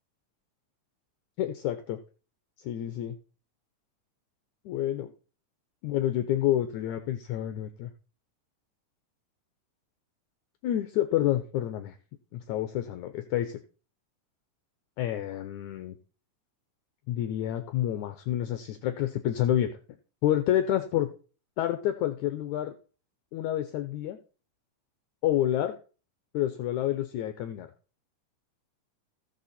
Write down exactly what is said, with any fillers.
Exacto. Sí, sí, sí. Bueno, bueno, yo tengo otra, yo había pensado en otra. Listo, perdón, perdóname. Estaba bostezando. Esta dice, em, diría como más o menos así, espera que lo estoy pensando bien. Poder teletransportarte a cualquier lugar una vez al día o volar, pero solo a la velocidad de caminar.